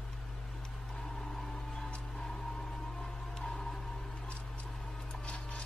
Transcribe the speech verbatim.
(no speech)